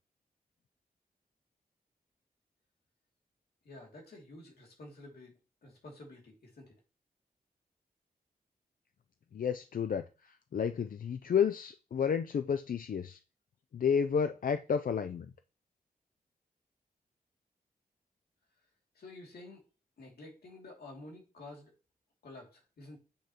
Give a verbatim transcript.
Yeah, that's a huge responsibility, responsibility, isn't it? Yes, true that. Like the rituals weren't superstitious, they were act of alignment. So you're saying neglecting the harmony caused collapse, isn't?